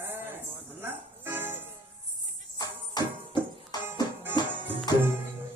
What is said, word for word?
అన్నా